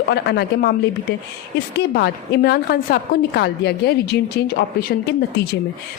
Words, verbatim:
और अना के मामले भी थे। इसके बाद इमरान खान साहब को निकाल दिया गया रिजीम चेंज ऑपरेशन के नतीजे में।